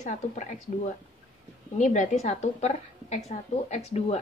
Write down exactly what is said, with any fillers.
satu per X dua. Ini berarti satu per X satu, X dua.